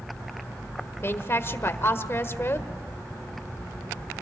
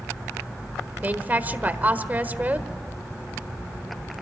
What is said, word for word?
Manufactured by Oscar S. Road.